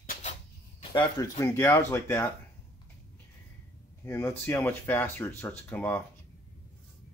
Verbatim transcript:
after it's been gouged like that. And let's see how much faster it starts to come off.